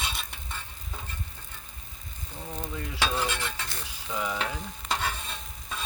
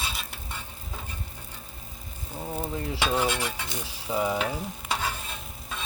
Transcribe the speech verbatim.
All these are over to this side.